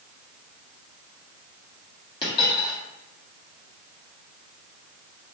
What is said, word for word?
(no speech)